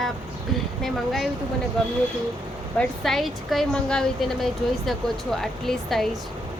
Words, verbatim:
મેં મંગાવ્યું હતું, મને ગમ્યું હતું, બટ સાઇઝ કઈ મંગાવી તેને તમે જોઈ શકો છો, આટલી સાઇઝ